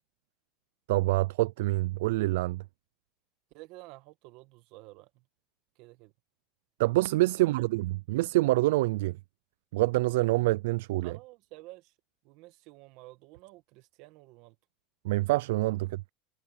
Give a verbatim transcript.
طب هتحط مين؟ قول لي اللي عندك. كده كده انا هحط رونالدو الظاهرة يعني، كده كده. طب بص، ميسي ومارادونا، ميسي ومارادونا وينجين، بغض النظر ان هما الاتنين شغل يعني. خلاص يا باشا، وميسي ومارادونا وكريستيانو ورونالدو. ما ينفعش رونالدو كده.